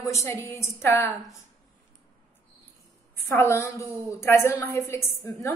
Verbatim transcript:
gostaria de estar falando, trazendo uma reflexão, não